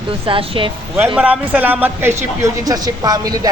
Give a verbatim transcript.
to sa Chef. Well, maraming salamat kay Chef Eugene sa Chef Family.